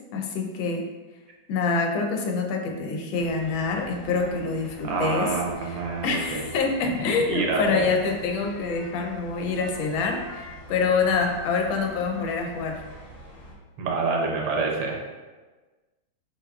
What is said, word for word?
Así que nada, creo que se nota que te dejé ganar, espero que lo disfrutes. Ah, okey. Pero Gracias. ya te tengo que dejar, me voy a ir a cenar, pero nada, a ver cuándo podemos volver a jugar. Va, dale, me parece.